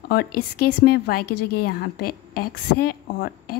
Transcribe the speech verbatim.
और इस केस में y की जगह यहाँ पे x है और